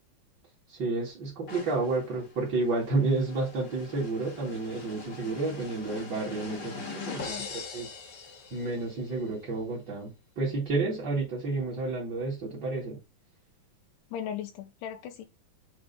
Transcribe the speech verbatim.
Sí, es, es complicado, güey, por- porque igual también es bastante inseguro, también es muy inseguro dependiendo del barrio en el que se encuentre, es menos inseguro que Bogotá. Pues si quieres, ahorita seguimos hablando de esto, ¿te parece? Bueno, listo, claro que sí.